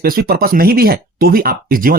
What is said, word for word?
specific purpose नहीं भी है तो भी आप इस जीवन